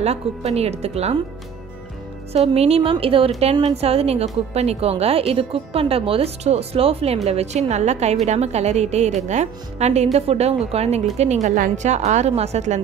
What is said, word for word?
நல்லா குக் பண்ணி எடுத்துக்கலாம். ஸோ மினிமம் இதை ஒரு டென் மினிட்ஸாவது நீங்கள் குக் பண்ணிக்கோங்க. இது குக் பண்ணுற போது ஸ்லோ ஸ்லோ ஃப்ளேமில் வச்சு நல்லா கைவிடாமல் கிளறிட்டே இருங்க. அண்ட் இந்த ஃபுட்டை உங்கள் குழந்தைங்களுக்கு நீங்கள் லஞ்சாக ஆறு மாதத்துலேருந்து